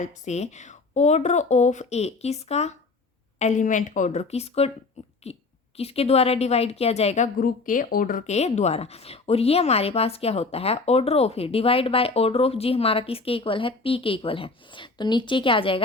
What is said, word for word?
से order of ए किसका, element का ऑर्डर किसको कि, किसके द्वारा डिवाइड किया जाएगा, ग्रुप के ऑर्डर के द्वारा। और ये हमारे पास क्या होता है, order of A divide by order of जी हमारा किसके इक्वल है, पी के इक्वल है। तो नीचे क्या आ जाएगा,